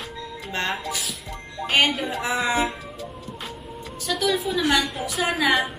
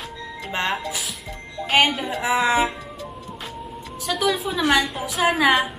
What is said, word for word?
Diba? And, uh, sa Tulfo naman po, sana